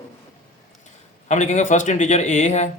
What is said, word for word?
हम लिखेंगे first integer a है